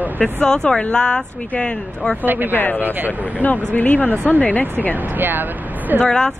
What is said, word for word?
This is also our last weekend, or full second weekend. No, last weekend. No, because we leave on the Sunday next weekend. Yeah, but it's our last